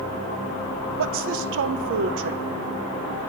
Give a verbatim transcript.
What's this tomfoolery?